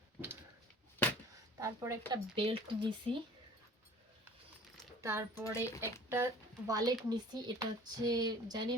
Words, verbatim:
তারপরে একটা বেল্ট নিছি, তারপরে একটা ওয়ালেট নিছি, এটা হচ্ছে জানি